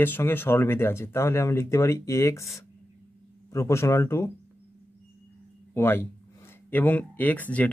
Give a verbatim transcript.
এর সঙ্গে সরল বেঁধে আছে, তাহলে আমি লিখতে পারি এক্স প্রপোর্শনাল টু ওয়াই এবং এক্স জেড